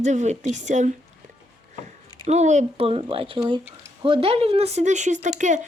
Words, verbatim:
дивитися. Ну, ви побачили. Далі в нас іде щось таке